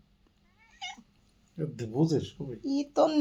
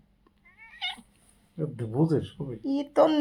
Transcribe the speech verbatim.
বুঝে সবই ই তো